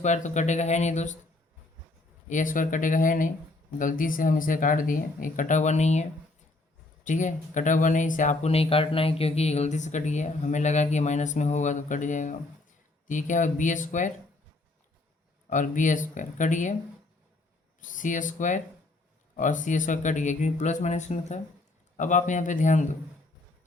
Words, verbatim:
Square तो कटेगा है नहीं दोस्त, ए स्क्वायर कटेगा है नहीं, गलती से हम इसे काट दिए, ये कटा हुआ नहीं है, ठीक है, कटा हुआ नहीं, इसे आपको नहीं काटना है क्योंकि ये गलती से कट गया, हमें लगा कि माइनस में होगा तो कट जाएगा। तो ये क्या है, बी स्क्वायर और बी स्क्वायर कट गया, सी स्क्वायर और सी स्क्वायर कट गया क्योंकि प्लस माइनस में था। अब आप यहाँ पे ध्यान दो,